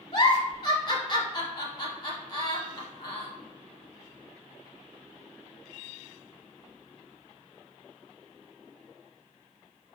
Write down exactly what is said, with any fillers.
(no speech)